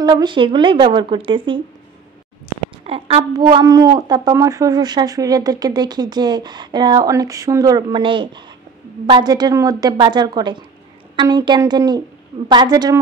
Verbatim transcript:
আমি সেগুলোই ব্যবহার করতেছি। আব্বু আম্মু তারপর আমার শ্বশুর শাশুড়ি এদেরকে দেখি যে এরা অনেক সুন্দর মানে বাজেটের মধ্যে বাজার করে। আমি কেন জানি বাজেটের